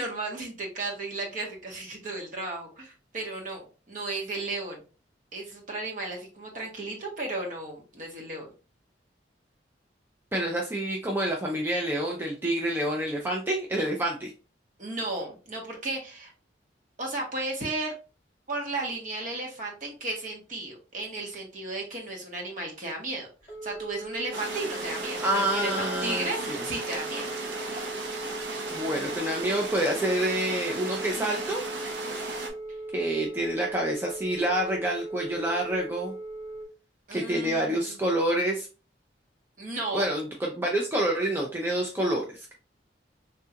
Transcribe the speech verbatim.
Normalmente Kat y la que hace casi que todo el trabajo, pero no, no es el león. Es otro animal así como tranquilito, pero no, no es el león. Pero es así como de la familia del león, del tigre, león, elefante, el elefante. No, no porque, o sea, puede ser por la línea del elefante, ¿en qué sentido? En el sentido de que no es un animal que da miedo. O sea, tú ves un elefante y no te da miedo, pero si ves a un Ah, tigre, sí. sí te da miedo. Bueno, tener miedo puede ser eh, uno que es alto, que tiene la cabeza así larga, el cuello largo, que tiene varios Mm, colores. no, Bueno, con varios colores no, tiene dos colores.